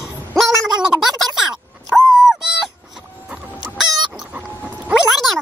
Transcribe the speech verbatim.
Maybe Mama gonna make the best potato salad. Ooh, man. Uh, we love to gamble.